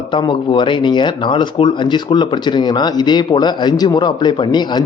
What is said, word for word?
பத்தாம் வகுப்பு வரை நீங்கள் நாலு ஸ்கூல் அஞ்சு ஸ்கூலில் படிச்சிருக்கீங்கன்னா இதே போல் அஞ்சு முறை அப்ளை பண்ணி